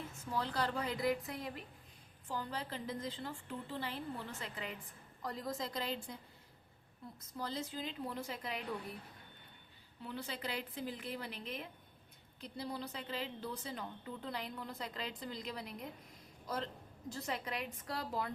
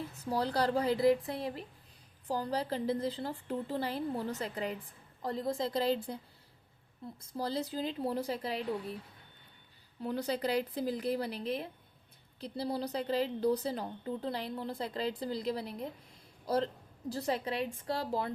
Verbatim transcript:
Small carbohydrates हैं, ये भी form by condensation of to to nine monosaccharides. ऑलिगोसैकेराइड्स हैं, स्मॉलेस्ट यूनिट मोनोसैकेराइड होगी, मोनोसैकेराइड से मिलके ही बनेंगे ये। कितने मोनोसैकेराइड? दो से नौ, टू टू नाइन मोनोसैकेराइड से मिलके बनेंगे। और जो सैकेराइड्स का बॉन्ड